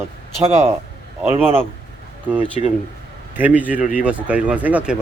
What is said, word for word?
차가 얼마나 그 지금 데미지를 입었을까 이런 걸 생각해 봐.